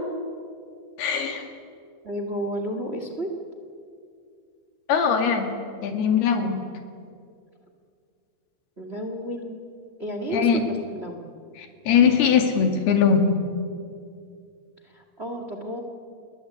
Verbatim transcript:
طيب هو لونه اسود؟ اه يعني يعني ملون. ملون؟ يعني ايه اسود يعني بس ملون؟ يعني في اسود في لون. اه طب هو